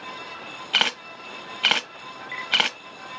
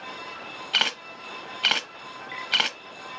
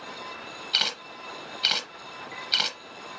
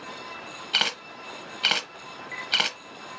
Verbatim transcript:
(no speech)